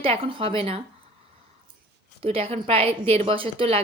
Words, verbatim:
এটা এখন হবে না, তো এটা এখন প্রায় দেড় বছর তো লাগে।